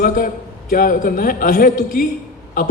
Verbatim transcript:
का क्या करना है, अहेतुकी